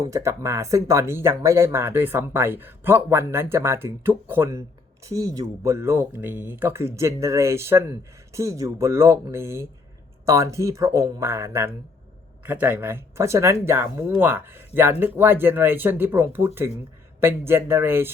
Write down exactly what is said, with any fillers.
คงจะกลับมาซึ่งตอนนี้ยังไม่ได้มาด้วยซ้ำไปเพราะวันนั้นจะมาถึงทุกคนที่อยู่บนโลกนี้ก็คือเจเนเรชันที่อยู่บนโลกนี้ตอนที่พระองค์มานั้นเข้าใจไหมเพราะฉะนั้นอย่ามั่วอย่านึกว่าเจเนเรชันที่พระองค์พูดถึงเป็นเจเนเรชัน